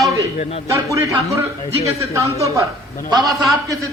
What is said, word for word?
तर पूरी ठाकुर जी के सिद्धांतों पर, बाबा साहब के